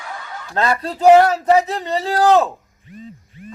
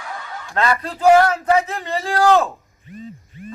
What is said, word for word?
નાખ્યું તો અંતાજી મેલ્યું